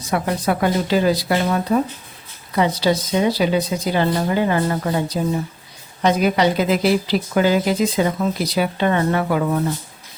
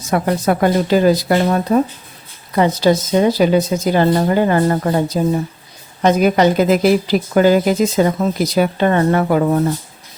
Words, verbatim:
সকাল সকাল উঠে রোজকার মতো কাজটা সেরে চলে এসেছি রান্নাঘরে রান্না করার জন্য। আজকে কালকে থেকেই ঠিক করে রেখেছি সেরকম কিছু একটা রান্না করব না,